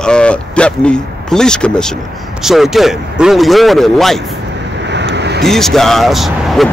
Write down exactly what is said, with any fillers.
uh, deputy police commissioner. So again, early on in life, these guys were